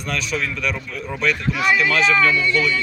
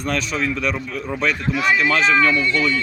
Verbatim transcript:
Знаєш, що він буде робити, тому що ти майже в ньому в голові.